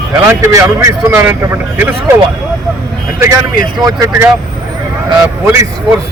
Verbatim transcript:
ఎలాంటివి అనుభవిస్తున్నారనేటువంటి తెలుసుకోవాలి. అంతేగాని మీ ఇష్టం వచ్చినట్టుగా పోలీస్ ఫోర్స్